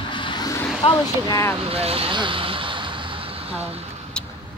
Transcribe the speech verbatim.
Probably should get out on the road. I don't know. Um,